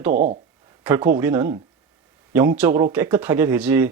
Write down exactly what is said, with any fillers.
또 결코 우리는 영적으로 깨끗하게 되지